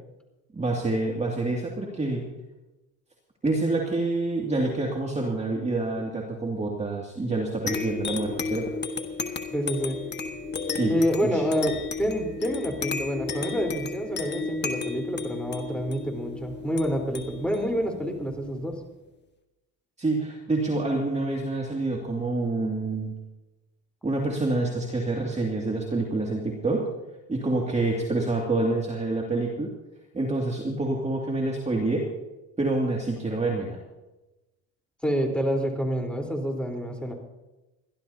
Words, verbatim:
Va a ser, va a ser esa porque esa es la que ya le queda como solo una habilidad al gato con botas y ya lo está persiguiendo la muerte, ¿cierto? Sí, sí, sí. Y Sí, bueno, ush. ah, tiene, tiene una pinta buena. Con esa definición suena bien simple la película, pero no transmite mucho. Muy buena película. Bueno, muy buenas películas esos dos. Sí, de hecho, alguna vez me ha salido como un, una persona de estas que hace reseñas de las películas en TikTok y como que expresaba todo el mensaje de la película. Entonces, un poco como que me la spoileé, pero aún así quiero verla. Sí, te las recomiendo. Esas dos de animación.